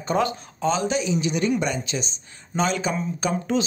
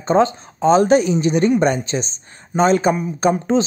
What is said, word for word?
across all the engineering branches. Now I'll come, come to